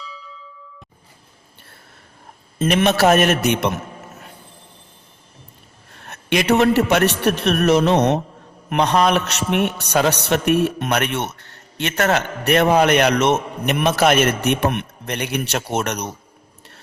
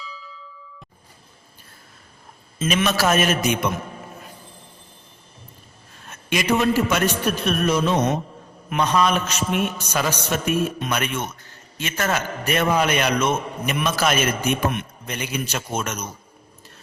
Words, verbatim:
నిమ్మకాయల దీపం. ఎటువంటి పరిస్థితుల్లోనూ మహాలక్ష్మి, సరస్వతి మరియు ఇతర దేవాలయాల్లో నిమ్మకాయల దీపం వెలిగించకూడదు.